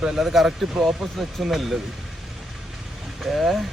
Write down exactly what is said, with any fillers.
അല്ലാതെ correct proper stretch ഒന്നും അല്ലത്. ഏ